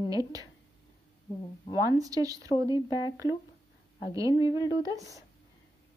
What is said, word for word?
knit one stitch through the back loop. Again we will do this,